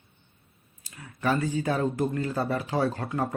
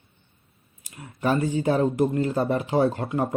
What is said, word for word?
গান্ধীজি তার উদ্যোগ নিলে তা ব্যর্থ হয়। ঘটনা